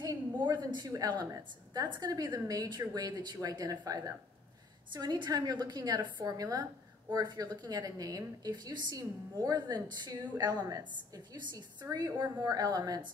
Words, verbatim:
contain more than two elements. That's going to be the major way that you identify them. So anytime you're looking at a formula, or if you're looking at a name, if you see more than two elements, if you see three or more elements,